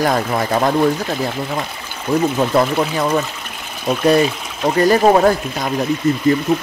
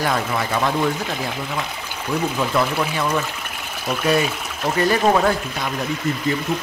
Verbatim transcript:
là loài cá ba đuôi rất là đẹp luôn các bạn, với bụng tròn tròn với con heo luôn. Ok, ok, let's go bạn ơi, chúng ta bây giờ đi tìm kiếm thú